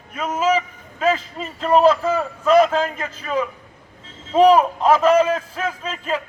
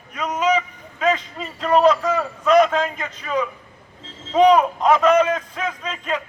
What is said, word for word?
Yıllık beş bin kilovatı zaten geçiyor. Bu adaletsizlik